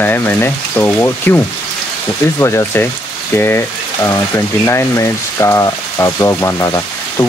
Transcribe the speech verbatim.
है मैंने, तो वो क्यों? वो इस वजह से कि ट्वेंटी नाइन मिनट्स का ब्लॉग बन रहा था। तो